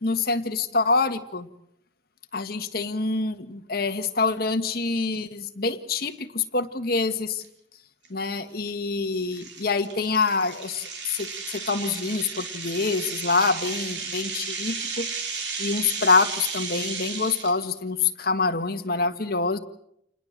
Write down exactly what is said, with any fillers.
no centro histórico, a gente tem é, restaurantes bem típicos portugueses, né? E, e aí tem a... Você toma os vinhos portugueses lá, bem, bem típico, e uns pratos também bem gostosos, tem uns camarões maravilhosos.